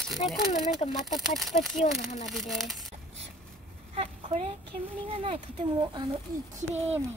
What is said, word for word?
っていうね。今度なんかまたパチパチ用の花火です。はい、これ煙がないとてもあのいい綺麗なや